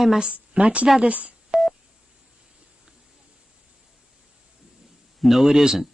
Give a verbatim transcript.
ます。町田です。No, it isn't.